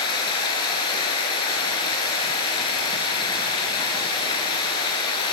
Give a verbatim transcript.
(no speech)